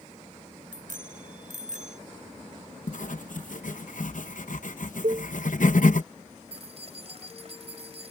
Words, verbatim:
(no speech)